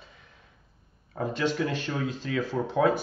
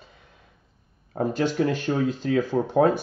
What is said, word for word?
I'm just going to show you three or four points.